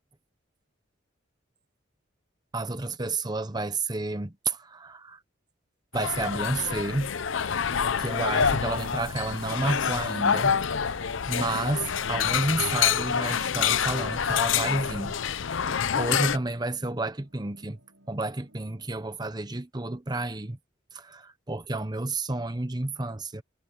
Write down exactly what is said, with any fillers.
As outras pessoas vai ser, vai ser a Beyoncé, que eu acho que ela vem pra cá, ela não marcou ainda, mas alguns ensaios já estão falando que ela vai vir. Outro também vai ser o Blackpink. O Blackpink eu vou fazer de tudo pra ir, porque é o meu sonho de infância.